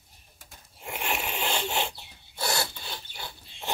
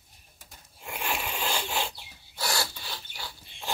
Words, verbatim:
(no speech)